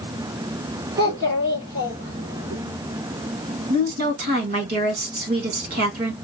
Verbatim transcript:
Lose no time, my dearest, sweetest Catherine.